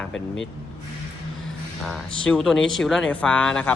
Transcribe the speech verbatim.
เป็นมิดชิลตัวนี้ชิลเลอร์ไฟฟ้านะครับ